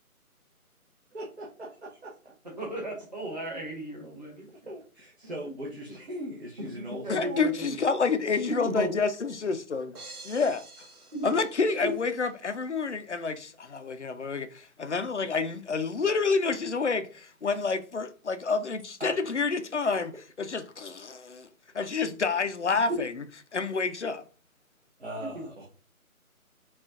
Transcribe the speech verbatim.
That's hilarious, eighty-year-old lady. So what you're saying is she's an old lady? She's got like an eighty-year-old digestive system. Yeah. I'm not kidding. I wake her up every morning and like, I'm not waking up, I'm waking up. And then like, I, I literally know she's awake when like for like an extended period of time, it's just, and she just dies laughing and wakes up. Oh.